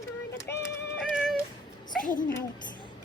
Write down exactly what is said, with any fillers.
Straightening out.